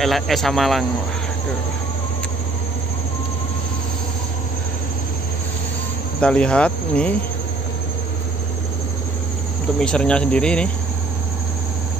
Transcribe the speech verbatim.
Esa Malang. Kita lihat nih untuk mixernya sendiri nih.